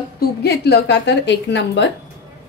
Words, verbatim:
तूप घेतलं का तर एक नंबर